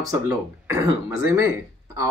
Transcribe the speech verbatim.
आप सब लोग मजे में।